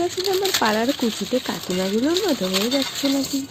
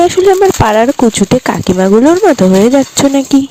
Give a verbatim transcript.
আসলে আমার পাড়ার কুচুটে কাকিমাগুলোর মতো হয়ে যাচ্ছ নাকি?